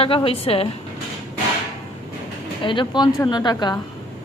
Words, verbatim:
টাকা হয়েছে, এটা পঞ্চান্ন টাকা।